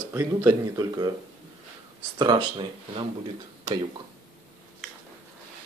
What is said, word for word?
Придут одни только страшные, и нам будет каюк.